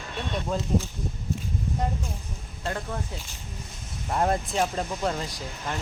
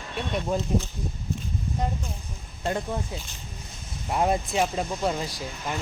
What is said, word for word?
કેમ કે બોલતી નથી? તડકો હશે. તડકો હશે? આ વાત છે આપણે બપોર વચ્ચે.